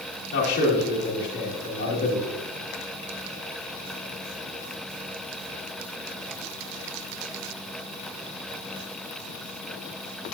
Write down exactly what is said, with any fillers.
Now, sure, the kids understand. They're not a believer.